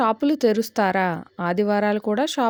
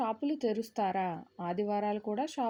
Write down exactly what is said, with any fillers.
షాపులు తెరుస్తారా? ఆదివారాలు కూడా షాప్